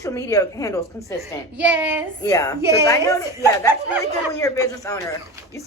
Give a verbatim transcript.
social media handle is consistent. Yes. Yeah. Yes. I know that, yeah, that's really good when you're a business owner. You